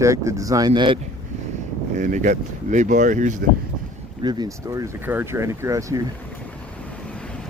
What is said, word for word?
that designed that, and they got lay bar. Here's the Rivian store. There's a car trying to cross here.